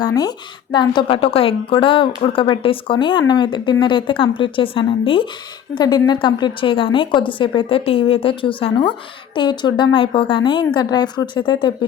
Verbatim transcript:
కానీ దాంతోపాటు ఒక ఎగ్ కూడా ఉడకబెట్టేసుకొని అన్నం అయితే డిన్నర్ అయితే కంప్లీట్ చేశానండి. ఇంకా డిన్నర్ కంప్లీట్ చేయగానే కొద్దిసేపు అయితే టీవీ అయితే చూశాను. టీవీ చూడడం అయిపోగానే ఇంకా డ్రై ఫ్రూట్స్ అయితే తెప్పి